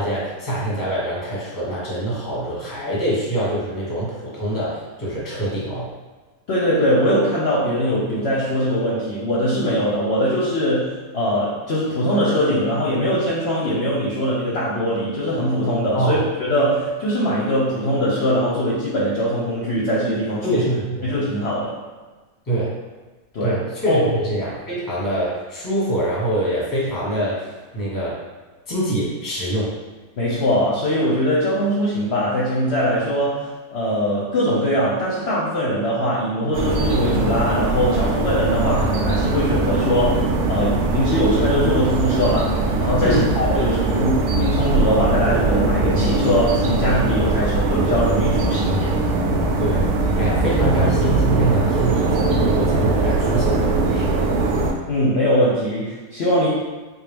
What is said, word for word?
发现夏天在外边开车那真的好热，还得需要就是那种普通的就是车顶哦。对对对，我有看到别人有有在说这个问题，我的是没有的，我的就是呃就是普通的车顶，然后也没有天窗，也没有你说的那个大玻璃，就是很普通的，所以我哦，觉得就是买一个普通的车，然后作为基本的交通工具，在这些地方出行，对也就挺好的。对对，对，确实是这样，非常的舒服，然后也非常的那个经济实用。没错，所以我觉得交通出行吧，在柬埔寨来说，呃，各种各样，但是大部分人的话以摩托车出行为主啦，然后小部分人的话，可能还是会选择说，呃，平时有车就坐出租车嘛，然后在现在这个收入普遍充足的话，大家就会买一个汽车，自己家里面有台车，会比较容易出行一点。对，哎呀，非常感谢今天能听你从英国从来出行的故事。嗯，没有问题，希望你